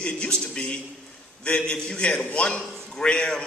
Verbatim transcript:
It used to be that if you had one gram